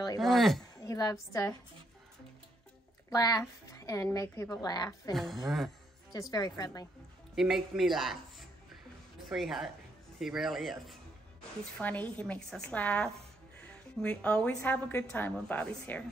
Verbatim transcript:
really loves, he loves to laugh and make people laugh, and just very friendly. He makes me laugh. Sweetheart, he really is. He's funny, he makes us laugh. We always have a good time when Bobby's here.